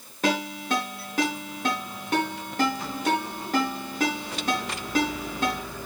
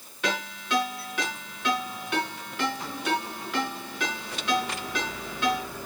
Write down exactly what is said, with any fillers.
(no speech)